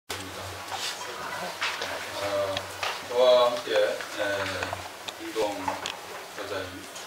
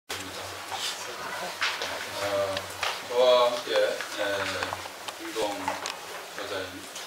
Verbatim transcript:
어, 저와 함께 에, 김동 저자님